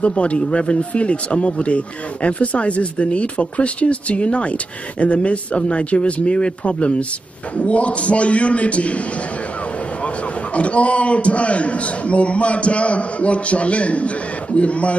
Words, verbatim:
The body, Reverend Felix Omobude, emphasizes the need for Christians to unite in the midst of Nigeria's myriad problems. Work for unity at all times, no matter what challenge we might